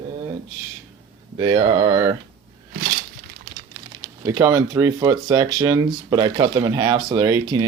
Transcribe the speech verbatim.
They are, they come in three foot sections, but I cut them in half so they're eighteen